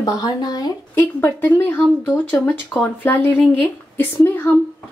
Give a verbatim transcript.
बाहर ना आए। एक बर्तन में हम दो चम्मच कॉर्नफ्लावर ले लेंगे। इसमें हम